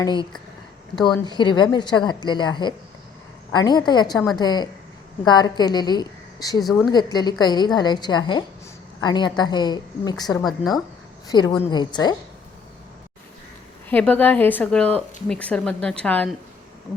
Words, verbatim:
आणि दोन हिरव्या मिरच्या घातलेल्या आहेत. आणि आता याच्यामध्ये गार केलेली शिजवून घेतलेली कैरी घालायची आहे आणि आता हे मिक्सरमधनं फिरवून घ्यायचं आहे. हे बघा, हे सगळं मिक्सरमधनं छान